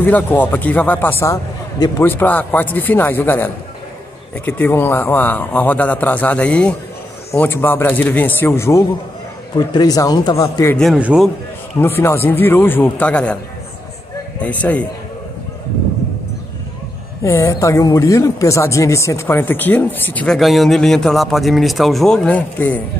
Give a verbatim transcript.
Vila Copa, que já vai passar depois para quarta de finais, viu, galera? É que teve uma, uma, uma rodada atrasada aí. Ontem o Barra Brasília venceu o jogo por três a um, tava perdendo o jogo. E no finalzinho virou o jogo, tá, galera? É isso aí. É, tá aí o Murilo, pesadinho de cento e quarenta quilos. Se tiver ganhando, ele entra lá para administrar o jogo, né? Porque